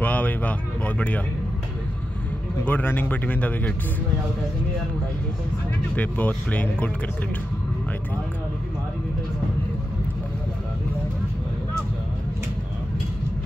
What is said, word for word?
वाह भाई वाह, बहुत बढ़िया। Good running between the wickets. They both playing good cricket I think.